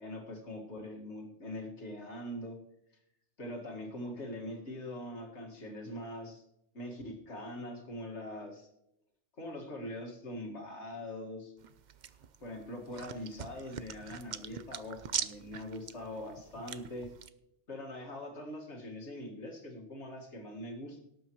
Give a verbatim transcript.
bueno, pues como por el mood en el que ando, pero también como que le he metido a canciones más mexicanas, como las, como los corridos tumbados, por ejemplo, Polarizados de Alan Arrieta, oh, también me ha gustado bastante, pero no he dejado atrás las canciones en inglés, que son como las que más me gustan.